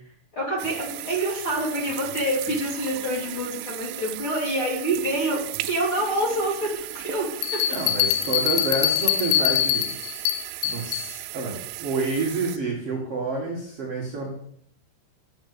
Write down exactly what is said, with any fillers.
Eu acabei... É engraçado porque você pediu sugestão de música mais tranquila e aí me veio que eu não ouço música tranquila. Não, mas todas essas, apesar de... Nossa, Oasis e Phil Collins, você mencionou...